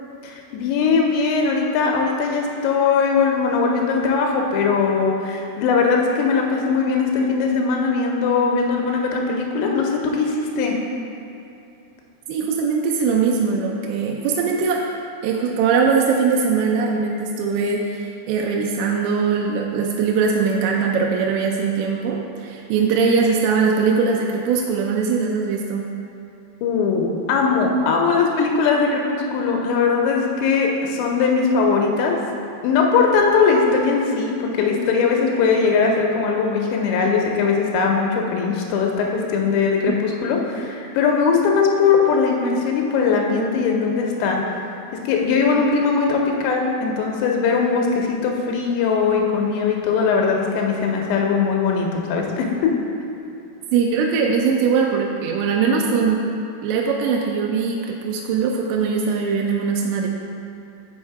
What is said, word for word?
Bien, bien, ahorita, ahorita ya estoy, vol- bueno, volviendo al trabajo, pero la verdad es que me la pasé muy bien este fin de semana viendo, viendo alguna que otra película. No sé, ¿tú qué hiciste? Sí, justamente hice lo mismo, lo que justamente eh, ju- como hablamos de este fin de semana, realmente estuve eh, revisando lo- las películas que me encantan, pero que ya no veía hace un tiempo, y entre ellas estaban las películas de Crepúsculo, no sé si las has visto. Uh, amo, amo las películas de Crepúsculo. La verdad es que son de mis favoritas. No por tanto la historia en sí, porque la historia a veces puede llegar a ser como algo muy general. Yo sé que a veces estaba mucho cringe toda esta cuestión del Crepúsculo, pero me gusta más por, por la inmersión y por el ambiente y en dónde está. Es que yo vivo en un clima muy tropical, entonces ver un bosquecito frío y con nieve y todo, la verdad es que a mí se me hace algo muy bonito, ¿sabes? Sí, creo que me siento igual porque, bueno, al menos en la época en la que yo vi Crepúsculo fue cuando yo estaba viviendo en una zona de